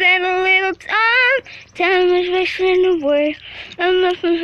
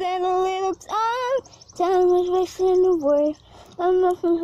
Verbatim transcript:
spend a little time. Time is wasting away. I'm nothing.